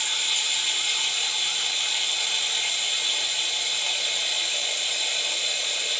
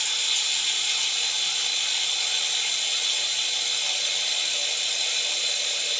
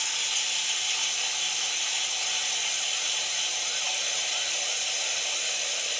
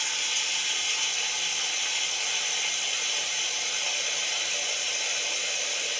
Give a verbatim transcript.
(no speech)